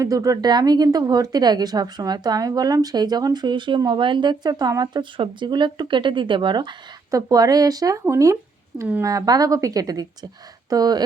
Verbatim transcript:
দুটো ড্রামই কিন্তু ভর্তি রাখি সব সময়। তো আমি বললাম সেই যখন শুয়ে শুয়ে মোবাইল দেখছে তো আমার তো সবজিগুলো একটু কেটে দিতে পারো। তো পরে এসে উনি বাঁধাকপি কেটে দিচ্ছে। তো